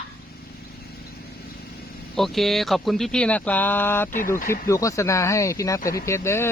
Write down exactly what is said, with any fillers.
โอเคขอบคุณพี่ๆนะครับที่ดูคลิปดูโฆษณาให้พี่นัทกับพี่เพชรเด้อ